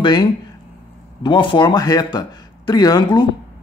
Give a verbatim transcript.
também de uma forma reta. Triângulo